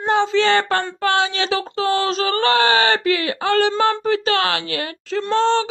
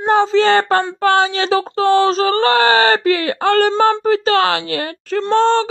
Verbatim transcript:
No wie pan, panie doktorze, lepiej, ale mam pytanie, czy mogę